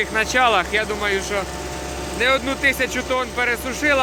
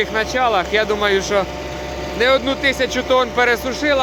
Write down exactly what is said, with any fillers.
В началах, я думаю, що не одну тисячу тонн пересушила.